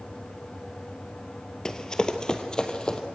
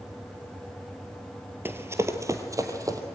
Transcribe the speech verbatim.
(no speech)